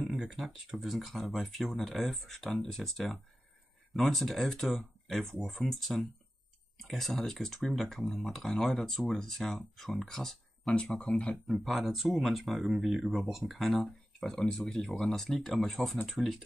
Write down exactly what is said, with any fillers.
geknackt. Ich glaube, wir sind gerade bei vierhundertelf. Stand ist jetzt der neunzehnter elfter elf Uhr fünfzehn. Gestern hatte ich gestreamt, da kamen nochmal drei neue dazu. Das ist ja schon krass. Manchmal kommen halt ein paar dazu, manchmal irgendwie über Wochen keiner. Ich weiß auch nicht so richtig, woran das liegt, aber ich hoffe natürlich,